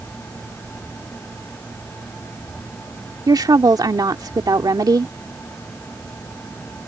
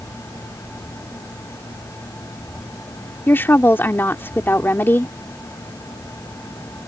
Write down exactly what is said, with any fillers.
Your troubles are not without remedy.